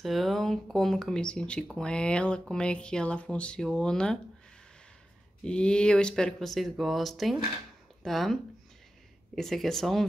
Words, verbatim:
como que eu me senti com ela, como é que ela funciona. E eu espero que vocês gostem, tá? Esse aqui é só um